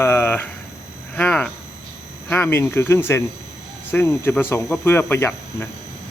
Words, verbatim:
เอ่อห้า ห้ามิลคือครึ่งเซนซึ่งจุดประสงค์ก็เพื่อประหยัดนะ